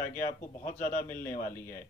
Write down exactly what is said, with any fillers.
आगे आपको बहुत ज़्यादा मिलने वाली है।